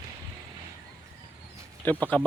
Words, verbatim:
Ito pakaba